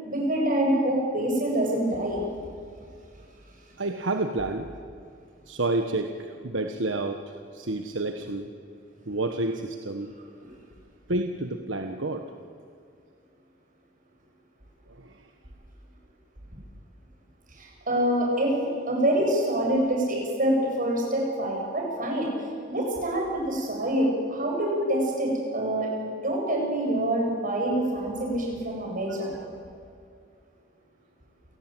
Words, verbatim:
Wing it and hope basil doesn't die. I have a plan. Soil check, beds layout, seed selection, watering system. Pray to the plant god. Uh, if a very solid list except for step five, but fine. Let's start with the soil. How do you test it? Uh, don't tell me you're buying a fancy machine from Amazon.